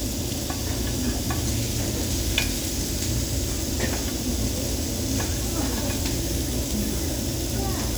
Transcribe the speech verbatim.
(no speech)